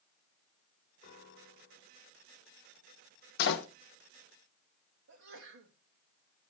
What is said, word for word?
(no speech)